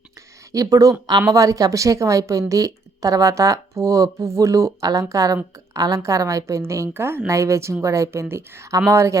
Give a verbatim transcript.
ఇప్పుడు అమ్మవారికి అభిషేకం అయిపోయింది. తర్వాత పు పువ్వులు అలంకారం అలంకారం అయిపోయింది. ఇంకా నైవేద్యం కూడా అయిపోయింది. అమ్మవారికి